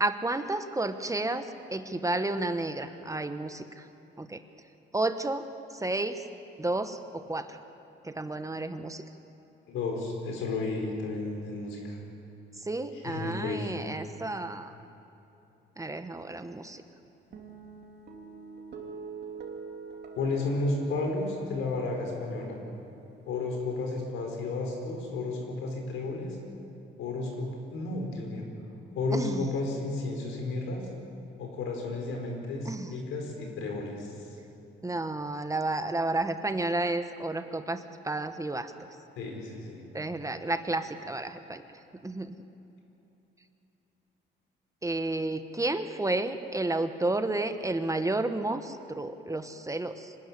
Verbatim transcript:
¿A cuántas corcheas equivale una negra? Hay música. Ok. ¿Ocho, seis, dos o cuatro? ¿Qué tan bueno eres en música? Dos, eso lo vi también en música. ¿Sí? Ay, eso. Eres ahora en música. ¿Cuáles son los palos de la baraja española? Oros, copas, espadas y bastos, oros, copas y tréboles, oros, copas... No, Dios mío. Oros, copas, inciensos y mirras, o corazones, diamantes, ligas y tréboles. No, la, la baraja española es oros, copas, espadas y bastos. Sí, sí, sí. Es la, la clásica baraja española. eh, ¿Quién fue el autor de El mayor monstruo, los celos?